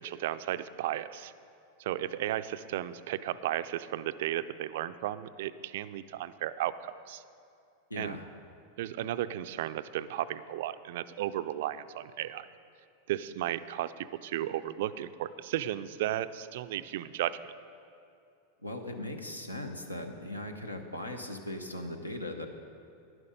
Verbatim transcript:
potential downside is bias. So if A I systems pick up biases from the data that they learn from, it can lead to unfair outcomes. And Yeah. there's another concern that's been popping up a lot, and that's over reliance on A I. This might cause people to overlook important decisions that still need human judgment. Well, it makes sense that A I could have biases based on the data that